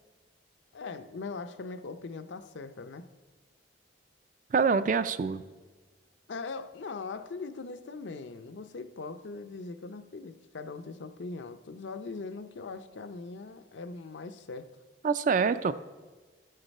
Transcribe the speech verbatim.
É, mas eu acho que a minha opinião tá certa, né? Cada um tem a sua. Ah, eu, não, eu acredito nisso também. Não vou ser hipócrita e dizer que eu não acredito, que cada um tem sua opinião. Estou só dizendo que eu acho que a minha é mais certa. Tá certo.